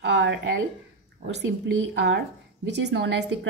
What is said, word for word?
R L or simply R, which is known as the